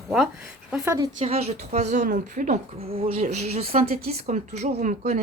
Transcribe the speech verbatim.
trois. Je ne vais pas faire des tirages de trois heures non plus. Donc, vous, je, je synthétise comme toujours, vous me connaissez.